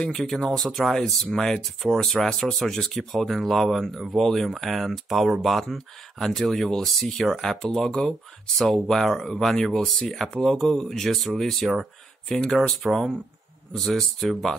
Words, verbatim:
thing you can also try is made force restore, so just keep holding lower volume and power button until you will see here Apple logo. So where when you will see Apple logo, just release your fingers from these two buttons.